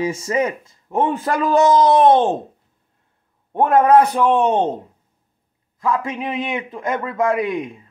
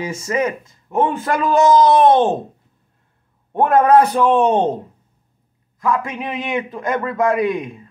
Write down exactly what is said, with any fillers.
Set. Un saludo, un abrazo. Happy New Year to everybody.